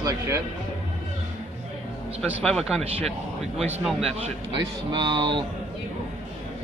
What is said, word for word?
Like shit? Specify what kind of shit. What are you smelling that shit? I smell